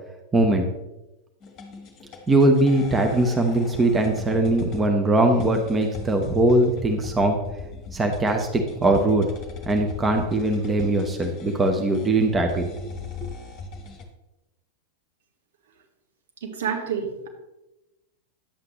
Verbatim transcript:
moment. You will be typing something sweet, and suddenly one wrong word makes the whole thing sound sarcastic or rude, and you can't even blame yourself because you didn't type it. Exactly.